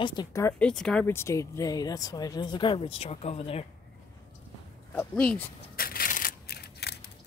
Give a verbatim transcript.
That's the gar it's garbage day today. That's why there's a garbage truck over there. At least.